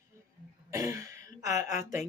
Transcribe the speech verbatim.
I, I thank